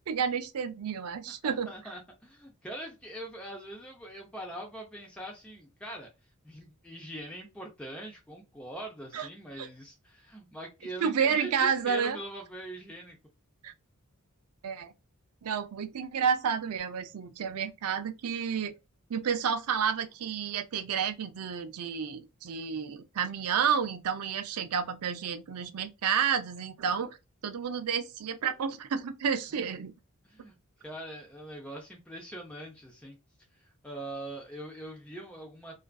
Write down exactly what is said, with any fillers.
Pegar anestesia, eu acho. Cara, eu, fiquei- eu- às vezes eu, eu parava pra pensar assim, cara, hi- higiene é importante, concordo, assim, mas, mas eu não tinha Chuveiro em casa, desespero né? pelo papel higiênico. É. Não, muito engraçado mesmo, assim, tinha mercado que e o pessoal falava que ia ter greve do- de, de caminhão, então não ia chegar o papel higiênico nos mercados, então todo mundo descia para comprar papel higiênico. Cara, é um negócio impressionante, assim. Ah, eu, eu vi alguma.